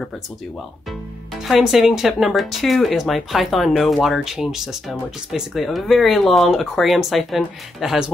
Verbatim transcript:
interprets will do well. Time-saving tip number two is my Python no water change system, which is basically a very long aquarium siphon that has